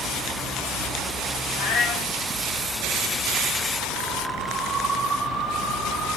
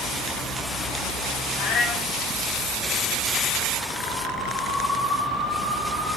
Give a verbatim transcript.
(no speech)